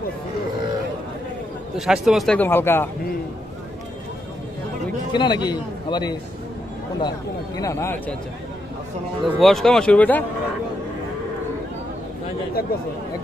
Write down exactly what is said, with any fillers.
তো স্বাস্থ্য মাছটা একদম হালকা। কিনা নাকি আবার কোনটা কিনা না? আচ্ছা আচ্ছা। বয়স কম শুরু এটা